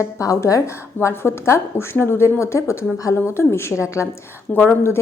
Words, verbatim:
Powder one fourth cup উষ্ণ দুধের মধ্যে প্রথমে ভালো মতো মিশিয়ে রাখলাম। গরম দুধে